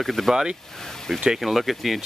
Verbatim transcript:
Look at the body. We've taken a look at the